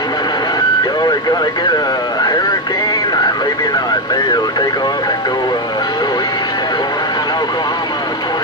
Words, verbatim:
Y'all are gonna get a hurricane? Maybe not. Maybe it'll take off and go, uh, go east. Oklahoma.